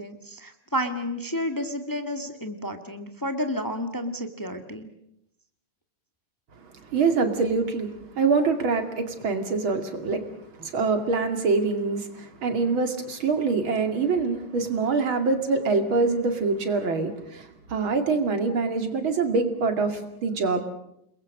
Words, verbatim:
Financial discipline is important for the long term security. Yes, absolutely. I want to track expenses also, like uh, plan savings and invest slowly. And even the small habits will help us in the future, right? Uh, I think money management is a big part of the job.